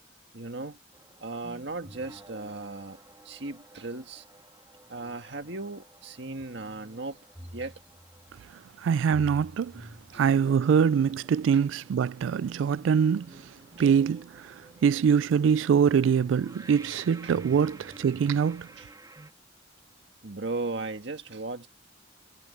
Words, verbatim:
you know, uh, not just uh, cheap thrills. Uh, have you seen uh, Nope yet? I have not. I've heard mixed things, but uh, Jordan Peele is usually so reliable. Is it worth checking out? Bro, I just watched